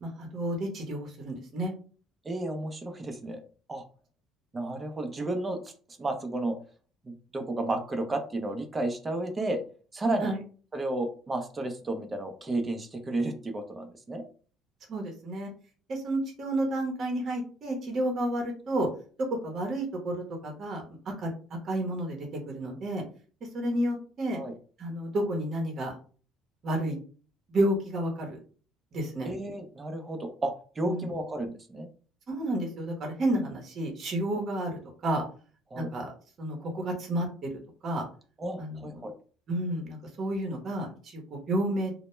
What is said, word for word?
ま、波動で治療をするんですね。ええ、面白いですね。あ、なるほど。自分の、つま、そこの、どこが真っ黒かっていうのを理解した上で、さらにはい。それを、ま、ストレス度みたいなのを軽減してくれるっていうことなんですね。そうですね。で、その治療の段階に入って、治療が終わると、どこか悪いところとかが、赤赤いもので出てくるので、で、それによって、はい。あの、どこに何が悪い、病気が分かるですね。ええ、なるほど。あ、病気うん。も分かるんですね。そうなんですよ。だから変な話、腫瘍があるとか、なんはい。か、その、ここが詰まってるとか、あ、あのはいはい。うん、なんかそういうのが、一応こう病名